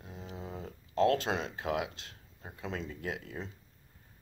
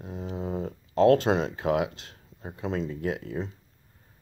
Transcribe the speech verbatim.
Uh, alternate cut. They're coming to get you.